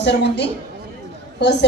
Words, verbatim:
అవసరం ఉంది.